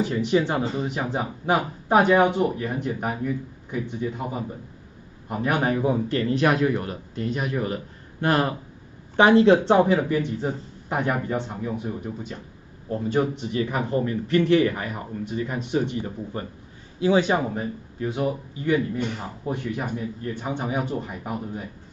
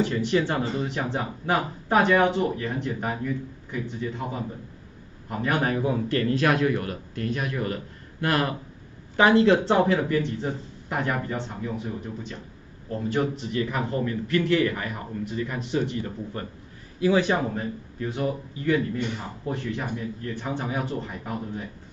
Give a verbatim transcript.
前线上的都是像这样，那大家要做也很简单，因为可以直接套范本。好，你要哪一个功能，点一下就有了，点一下就有了。那单一个照片的编辑，这大家比较常用，所以我就不讲，我们就直接看后面的拼贴也还好，我们直接看设计的部分。因为像我们比如说医院里面也好，或学校里面也常常要做海报，对不对？